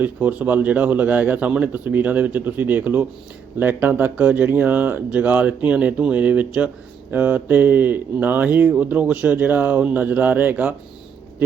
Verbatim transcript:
Police force ਵੱਲ ਜਿਹੜਾ ਉਹ ਲਗਾਇਆ ਗਿਆ। ਸਾਹਮਣੇ ਤਸਵੀਰਾਂ ਦੇ ਵਿੱਚ ਤੁਸੀਂ ਦੇਖ ਲਓ, ਲਾਈਟਾਂ ਤੱਕ ਜਿਹੜੀਆਂ ਜਗਾ ਦਿੱਤੀਆਂ ਨੇ ਧੂਏ ਦੇ ਵਿੱਚ, ਤੇ ਨਾ ਹੀ ਉੱਧਰੋਂ ਕੁਛ ਜਿਹੜਾ ਉਹ ਨਜ਼ਰ ਆ ਰਿਹਾ ਹੈਗਾ।